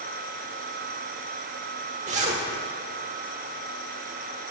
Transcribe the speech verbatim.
(no speech)